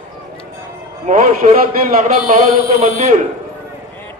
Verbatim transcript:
मोहोळ शहरातील नागनाथ महाराजांचं मंदिर